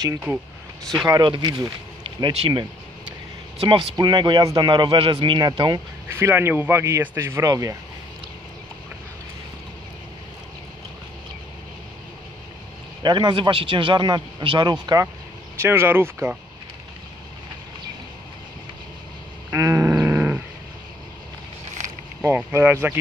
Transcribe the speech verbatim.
odcinku Suchary od widzów. Lecimy. Co ma wspólnego jazda na rowerze z minetą? Chwila nieuwagi, jesteś w rowie. Jak nazywa się ciężarna żarówka? Ciężarówka. Mm. O, to jest taki